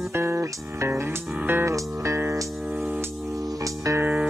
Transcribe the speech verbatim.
(no speech)